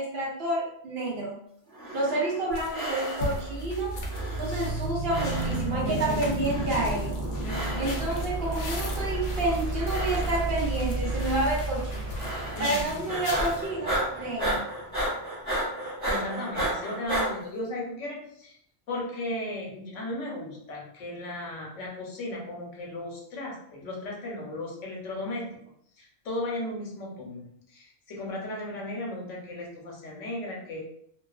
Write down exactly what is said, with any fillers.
extractor negro. Los he visto blancos, los he visto chinos, entonces se ensucia muchísimo, hay que estar pendiente a ellos. Entonces, como yo no estoy pendiente, yo no voy a estar pendiente, se me va a ver cochino. Para no se me vea cochino, negro. Exactamente, así te va diciendo. Yo, o sea, tú quieres, porque a mí me gusta que la, la cocina, como que los trastes, los trastes no, los electrodomésticos, todo vaya en un mismo tono. Si compraste la nevera negra, me gusta que la estufa sea negra, que